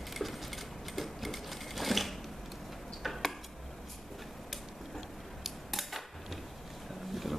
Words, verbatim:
Wieder